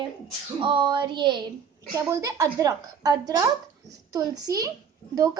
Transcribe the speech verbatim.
और ये क्या बोलते हैं, अदरक, अदरक, तुलसी, दो